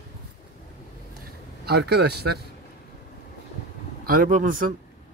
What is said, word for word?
Arkadaşlar, arabamızın